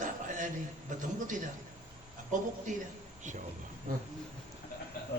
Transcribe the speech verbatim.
Tak apa ni, betul betul tidak? Apa bukti dah? InsyaAllah.